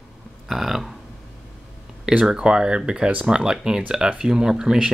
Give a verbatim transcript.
uh, is required because Smart Lock needs a few more permissions